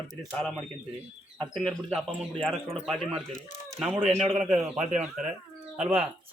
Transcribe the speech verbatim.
ಮಾಡ್ತೀರಿ, ಸಾಲ ಮಾಡ್ಕೊಂತೀರಿ, ಅಕ್ಕ ತಂಗಾರು ಬಿಡ್ತೀವಿ, ಅಪ್ಪ ಅಮ್ಮ ಬಿಟ್ಟು ಯಾರು ಕರ್ಕೊಂಡು ಪಾರ್ಟಿ ಮಾಡ್ತೀರಿ. ನಮ್ಮ ಹುಡುಗರು ಎಣ್ಣೆ ಹೊಡ್ಕೊಳಕ್ಕೆ ಪಾರ್ಟಿ ಮಾಡ್ತಾರೆ ಅಲ್ವಾ.